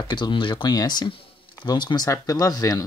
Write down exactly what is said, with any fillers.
que todo mundo já conhece. Vamos começar pela Vênus.